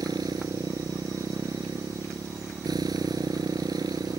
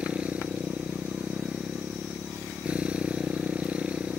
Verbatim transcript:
(no speech)